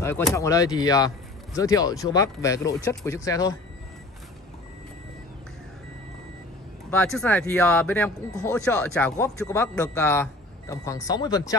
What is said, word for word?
Đấy, quan trọng ở đây thì uh, giới thiệu cho bác về cái độ chất của chiếc xe thôi. Và chiếc xe này thì uh, bên em cũng hỗ trợ trả góp cho các bác được uh, tầm khoảng sáu mươi phần trăm